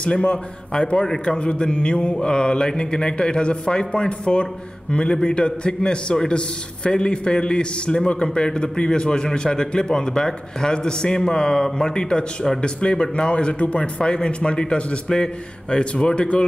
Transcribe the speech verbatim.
slimmer iPod. It comes with the new uh, lightning connector. It has a five point four millimeter thickness, so it is fairly fairly slimmer compared to the previous version, which had a clip on the back. It has the same uh, multi-touch uh, display, but now is a two point five inch multi-touch display. Uh, it's vertical.